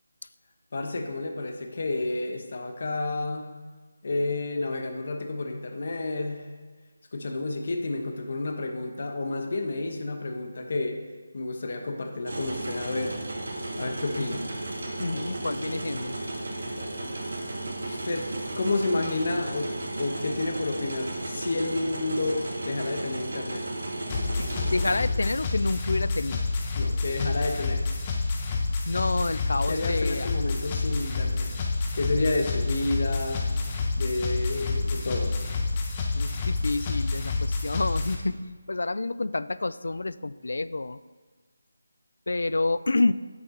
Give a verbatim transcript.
Parce, ¿cómo le parece que estaba acá eh, navegando un ratico por internet, escuchando musiquita y me encontré con una pregunta, o más bien me hice una pregunta que me gustaría compartirla con usted a ver, a ver qué opina. ¿Cuál viene siendo? ¿Usted cómo se imagina o, o qué tiene por opinar si el mundo dejara de tener internet? ¿Dejará de tener o que nunca hubiera tenido? Sí, que dejara de tener. No, el caos ¿Qué haría usted en este sería. momento sin internet? ¿Qué sería de su vida, de, de todo? Es difícil esa cuestión. Pues ahora mismo con tanta costumbre es complejo. Pero